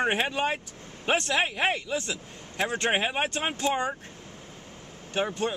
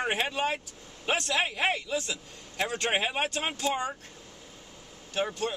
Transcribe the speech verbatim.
headlights. Listen, hey, hey, listen. Have her turn her headlights on park. Tell her to put